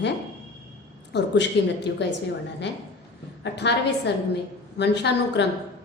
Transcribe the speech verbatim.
है और कुश की मृत्यु का इसमें वर्णन है। अठारहवें सर्ग में वंशानुक्रम